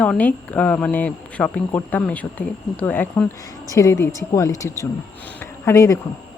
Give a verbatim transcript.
অনেক মানে শপিং করতাম মিশো থেকে, কিন্তু এখন ছেড়ে দিয়েছি কোয়ালিটির জন্য। আর এই দেখুন